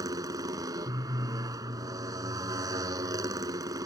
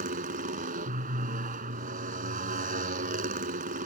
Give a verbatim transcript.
(no speech)